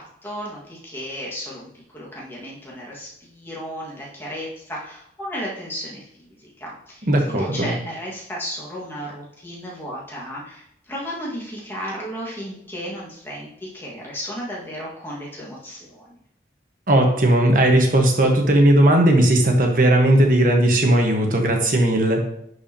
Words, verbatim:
fatto, noti che solo un piccolo cambiamento nel respiro, nella chiarezza o nella tensione fisica. Se invece D'accordo. resta solo una routine vuota, prova a modificarlo finché non senti che risuona davvero con le tue emozioni. Ottimo, hai risposto a tutte le mie domande e mi sei stata veramente di grandissimo aiuto, grazie mille.